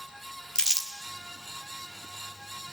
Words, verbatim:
(no speech)